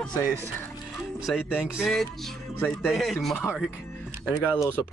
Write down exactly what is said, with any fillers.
Say, say thanks. Bitch. Say thanks Bitch. to Mark. And we got a little surprise.